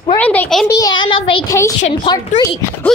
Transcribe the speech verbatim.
We're in the Indiana vacation part three.